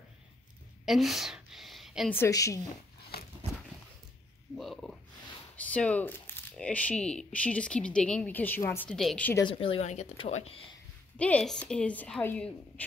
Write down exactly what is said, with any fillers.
And, and so she, whoa, so she, she just keeps digging because she wants to dig. She doesn't really want to get the toy. This is how you